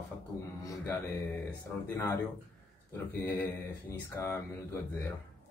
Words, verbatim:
Ha fatto un mondiale straordinario, spero che finisca almeno due a zero.